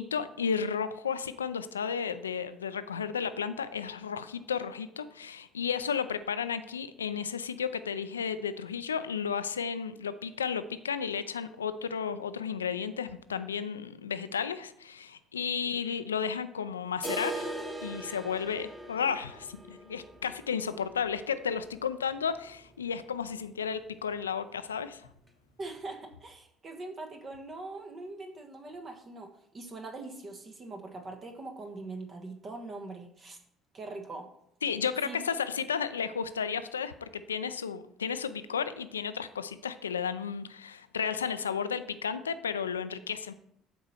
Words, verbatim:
y rojo, así cuando está de, de, de recoger de la planta, es rojito, rojito. Y eso lo preparan aquí en ese sitio que te dije de, de Trujillo. Lo hacen, lo pican, lo pican y le echan otro, otros ingredientes también vegetales. Y lo dejan como macerar y se vuelve... ¡ah! Es casi que insoportable. Es que te lo estoy contando y es como si sintiera el picor en la boca, ¿sabes? Qué simpático, no, no inventes, no me lo imagino. Y suena deliciosísimo, porque aparte como condimentadito, no hombre, qué rico. Sí, yo creo sí. que esta salsita les gustaría a ustedes porque tiene su, tiene su picor y tiene otras cositas que le dan un, realzan el sabor del picante, pero lo enriquecen.